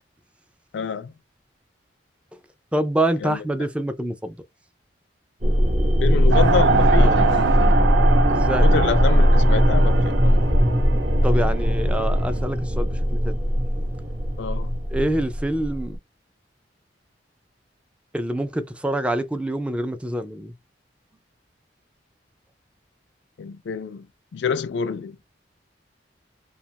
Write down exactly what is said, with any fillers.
اه. طب بقى انت يلا. احمد، ايه فيلمك المفضل؟ فيلم المفضل اه. مفيش. ازاي؟ كتر الافلام اللي سمعتها مفيش افلام مفضلة. طب يعني آه، اسالك السؤال بشكل تاني. اه. ايه الفيلم اللي ممكن تتفرج عليه كل يوم من غير ما تزهق منه؟ الفيلم جوراسيك وورلد.